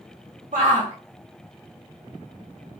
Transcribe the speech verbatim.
Fuck!